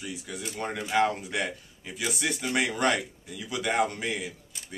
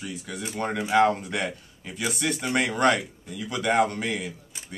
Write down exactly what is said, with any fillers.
Because it's one of them albums that if your system ain't right and you put the album in,